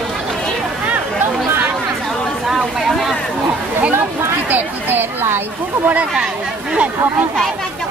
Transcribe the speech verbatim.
ให้ลูกที่เตะที่เตะหลายพวกก็บ่ได้ขายไม่ใช่พวกเขาขาย